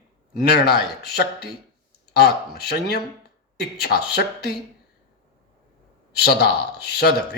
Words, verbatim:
निर्णायक शक्ति, आत्म संयम, इच्छा शक्ति, सदा सद